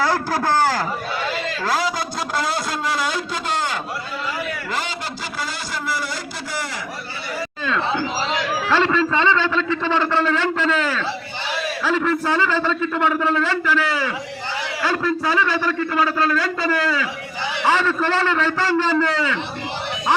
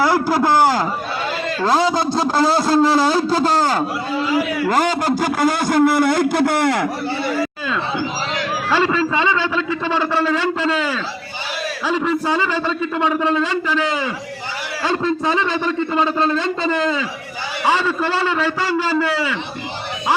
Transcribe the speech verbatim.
ఐక్యత, వామపక్ష ప్రజా సంఘాల ఐక్యత, వామపక్ష ప్రజా సంఘాల ఐక్యత. కల్పించాలి రైతుల గిట్టుబాటు ధరలు వెంటనే, కల్పించాలి రైతుల గిట్టుబాటు ధరలు వెంటనే, కల్పించాలి రైతుల గిట్టుబాటు ధరలు వెంటనే. ఆదుకోవాలి రైతాంగాన్ని.